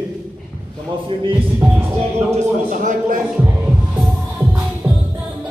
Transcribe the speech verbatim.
Come off your knees. Start going to the high plank.